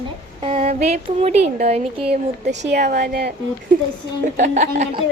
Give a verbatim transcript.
വേപ്പുമുടി ഉണ്ടോ എനിക്ക് മുത്തശ്ശിയാവാന്? മുത്തശ്ശി